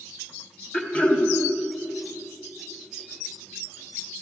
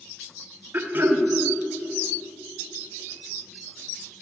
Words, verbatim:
(no speech)